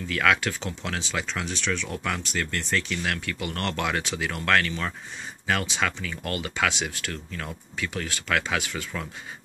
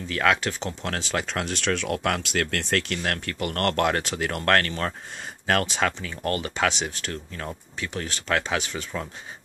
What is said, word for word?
the active components like transistors, op-amps, they've been faking them. People know about it, so they don't buy anymore. Now it's happening all the passives too. You know, people used to buy passives from